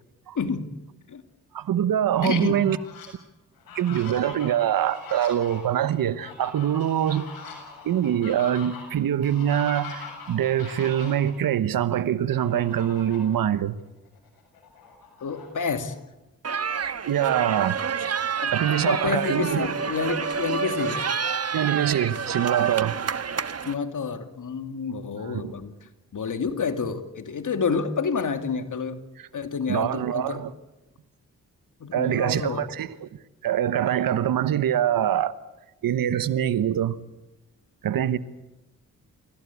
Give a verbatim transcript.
Aku juga hobi main game juga tapi nggak terlalu fanatik ya. Aku dulu ini eh, video gamenya Devil May Cry sampai ikuti sampai yang kelima itu. Oh, P S. Ya, tapi bisa Apa yang pakai di ini P C? Yang di, yang di P C? yang di P C simulator. Simulator. Hmm, oh, bang. Boleh juga itu. Itu itu download apa gimana itunya kalau eh, itunya untuk untuk Download untuk eh, dikasih teman download. sih. Eh, katanya kata teman sih dia ini resmi gitu. Katanya gitu.